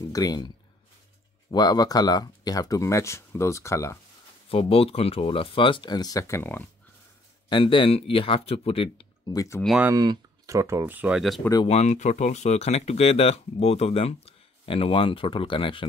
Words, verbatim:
green. Whatever color, you have to match those color for both controller, first and second one. And then you have to put it with one throttle. So I just put a one throttle, so connect together both of them and one throttle connection.